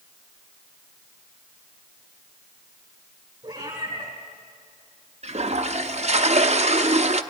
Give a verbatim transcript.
(no speech)